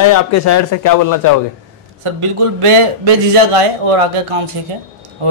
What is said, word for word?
आपके शायर से क्या बोलना चाहोगे? सर बिल्कुल बे बेझिझक आए और आगे काम सीखे।